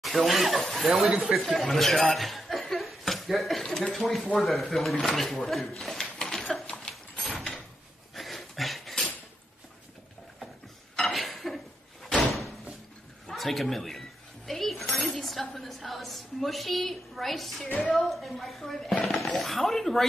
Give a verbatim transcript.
They only, they only do fifteen. I'm in the shot. Get, get twenty-four then if they only do twenty-four too. We'll take a million. They eat crazy stuff in this house. Mushy rice cereal and microwave eggs. Well, how did rice